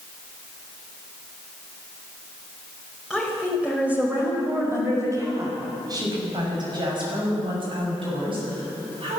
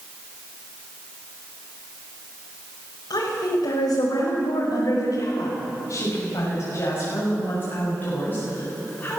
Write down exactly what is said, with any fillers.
I think there is a round board under the cab, she confided to Jasper once out of doors. How